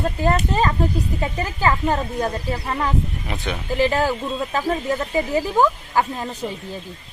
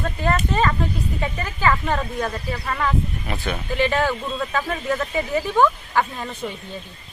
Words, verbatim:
টাকা আছে আপনি কিস্তি কাটতে রেখে আপনার দুই হাজার টাকা ফানা আছে। আচ্ছা তাহলে এটা গুরুবার আপনার দুই হাজার টাকা দিয়ে দিব, আপনি এনে সই দিয়ে দিই।